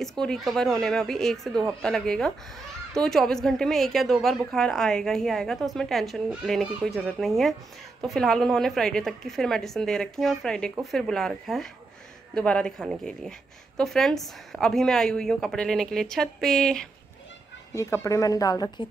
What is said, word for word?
इसको रिकवर होने में अभी एक से दो हफ्ता लगेगा। तो चौबीस घंटे में एक या दो बार बुखार आएगा ही आएगा, तो उसमें टेंशन लेने की कोई ज़रूरत नहीं है। तो फिलहाल उन्होंने फ्राइडे तक की फिर मेडिसिन दे रखी है और फ्राइडे को फिर बुला रखा है दोबारा दिखाने के लिए। तो फ्रेंड्स अभी मैं आई हुई हूँ कपड़े लेने के लिए छत पे। ये कपड़े मैंने डाल रखे